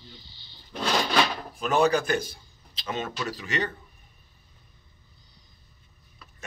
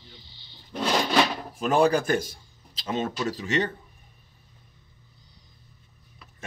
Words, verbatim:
So now I got this. I'm going to put it through here.